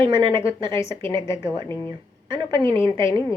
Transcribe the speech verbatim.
Mananagot na kayo sa pinaggagawa ninyo. Ano pang hinihintay ninyo?